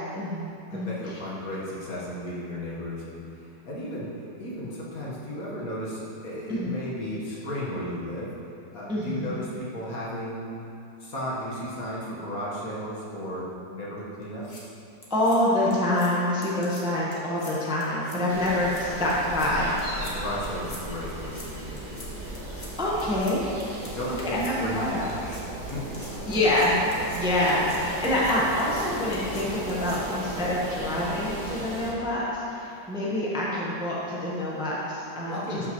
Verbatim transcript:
I bet you'll find great success in meeting your neighbors. And even even sometimes, do you ever notice it it may be spring where you live? Uh, do you notice people having sign? Do you see signs for garage sales or neighborhood cleanups? All the time. I see those signs all the time, but I've never stopped by. Garage sales is a great place to be. Okay. Don't Okay, I never thought about it. Yeah, yeah. And I, I also been thinking about instead of driving to the mailbox, maybe I can walk to the mailbox, um, just Okay.